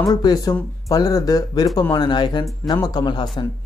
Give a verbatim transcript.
தமிழ் பேசும் பலரது விருப்பமான நாயகன் நம்ம கமல்ஹாசன்.